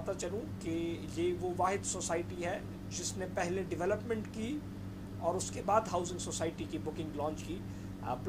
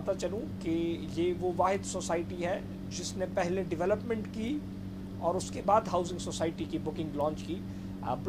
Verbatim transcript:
पता चलूं कि ये वो वाहिद सोसाइटी है जिसने पहले डेवलपमेंट की और उसके बाद हाउसिंग सोसाइटी की बुकिंग लॉन्च की।